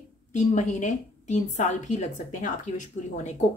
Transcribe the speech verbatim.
तीन महीने तीन साल भी लग सकते हैं आपकी विश पूरी होने को।